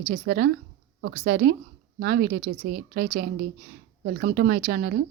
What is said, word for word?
చేస్తారా? ఒకసారి నా వీడియో చూసి ట్రై చేయండి. Welcome to my channel.